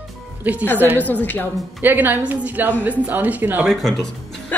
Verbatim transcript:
richtig also sein. Also wir müssen uns nicht glauben. Ja genau, wir müssen uns nicht glauben, wir wissen es auch nicht genau. Aber ihr könnt es.